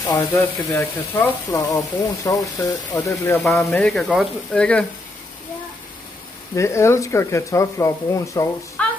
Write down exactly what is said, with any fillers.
Og der skal være kartofler og brun sovs til, og det bliver bare mega godt, ikke? Ja. Vi elsker kartofler og brun sovs. Og